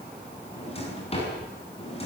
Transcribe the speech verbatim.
(no speech)